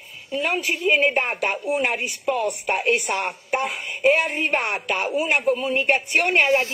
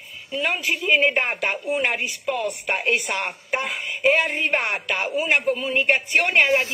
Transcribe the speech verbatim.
Non ci viene data una risposta esatta, è arrivata una comunicazione alla